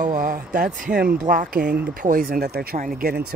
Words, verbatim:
So uh, that's him blocking the poison that they're trying to get into